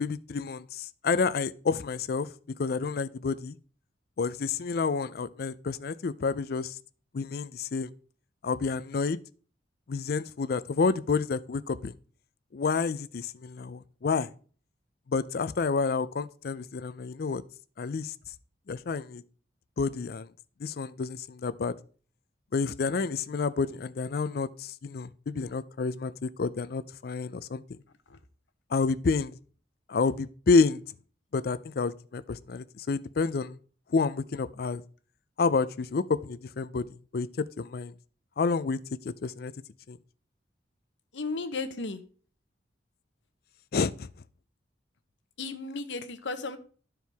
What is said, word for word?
maybe three months. Either I off myself because I don't like the body, or if it's a similar one, I would, my personality will probably just remain the same. I'll be annoyed, resentful that of all the bodies I could wake up in, why is it a similar one? Why? But after a while, I'll come to terms with it. And I'm like, you know what? At least you're trying a body, and this one doesn't seem that bad. But if they're not in a similar body and they're now not, you know, maybe they're not charismatic or they're not fine or something, I'll be pained. I'll be pained, but I think I'll keep my personality. So it depends on who I'm waking up as. How about you? If you woke up in a different body, but you kept your mind, how long will it take your personality to change? Immediately. Immediately. Because some